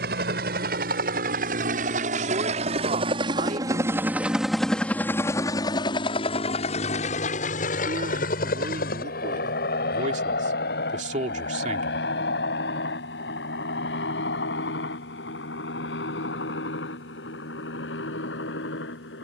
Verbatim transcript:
Voiceless, the soldier sinking.